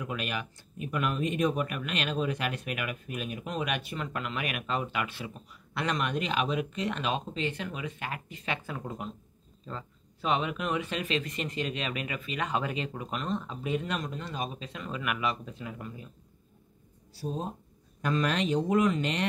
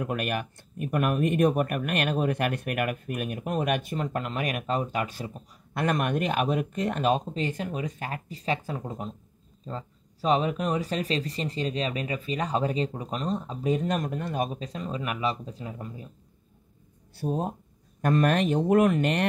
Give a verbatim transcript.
இருக்கும் இல்லையா. இப்போ நான் வீடியோ போட்டேன் அப்படின்னா எனக்கு ஒரு சாட்டிஸ்ஃபைடான ஃபீலிங் இருக்கும், ஒரு அச்சீவ்மெண்ட் பண்ண மாதிரி எனக்கு ஒரு தாட்ஸ் இருக்கும். அந்த மாதிரி அவருக்கு அந்த ஆக்குபேஷன் ஒரு சாட்டிஸ்ஃபேக்ஷன் கொடுக்கணும், ஓகேவா. ஸோ அவருக்குன்னு ஒரு செல்ஃப் எஃபிஷியன்சி இருக்குது அப்படின்ற ஃபீலை அவருக்கே கொடுக்கணும். அப்படி இருந்தால் மட்டும்தான் அந்த ஆக்குபேஷன் ஒரு நல்ல ஆக்குபேஷன் இருக்க முடியும். ஸோ நம்ம எவ்வளோ நேரம்